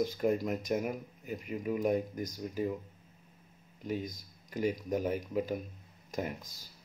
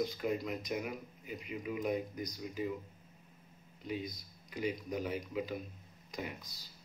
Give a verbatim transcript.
Subscribe my channel. If you do like this video, please click the like button. Thanks.